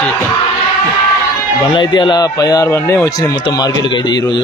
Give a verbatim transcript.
బండ్లు అయితే అలా పదహారు బండ్లే వచ్చినాయి మొత్తం మార్కెట్కి అయితే ఈరోజు.